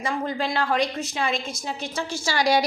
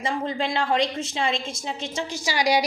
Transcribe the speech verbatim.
একদম ভুলবেন না। হরে কৃষ্ণ হরে কৃষ্ণ কৃষ্ণ কৃষ্ণ হরে হরে।